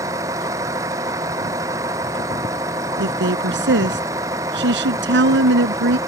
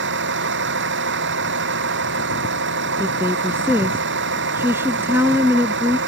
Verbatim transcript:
If they persist, she should tell them in a brief